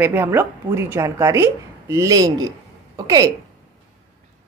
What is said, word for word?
पे भी हम लोग पूरी जानकारी लेंगे। ओके।